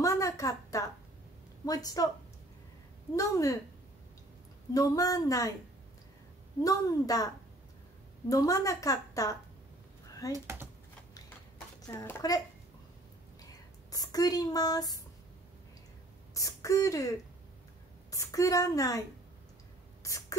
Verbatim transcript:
まなかった。もう一度。飲む、飲まない、飲んだ、飲まなかった。はい。じゃあこれ。作ります。作る、作らない、作